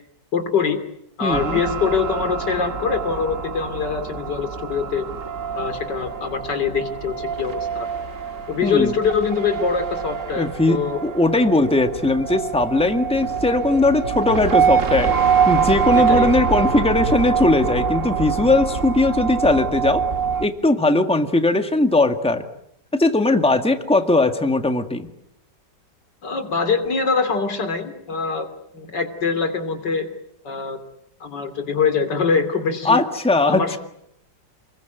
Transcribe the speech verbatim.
Code করি আর VS কোডেও তোমার হচ্ছে রান করে পরবর্তীতে আমি দেখা যাচ্ছে ভিজুয়াল স্টুডিওতে সেটা আবার চালিয়ে দেখি যে হচ্ছে কি অবস্থা। তো ভিজুয়াল স্টুডিও কিন্তু বেশ বড় একটা সফটওয়্যার। ওটাই বলতে যাচ্ছিলাম যে সাবলাইম টেক্সট যেরকম ধরো ছোটখাটো সফটওয়্যার যে কোনো ধরনের কনফিগারেশনে চলে যায়, কিন্তু ভিজুয়াল স্টুডিও যদি চালাতে যাও একটু ভালো কনফিগারেশন দরকার। আচ্ছা তোমার বাজেট কত আছে মোটামুটি? বাজেট নিয়ে দাদা সমস্যা নাই, এক দেড় লাখের মধ্যে আমার যদি হয়ে যায় তাহলে খুব বেশি। আচ্ছা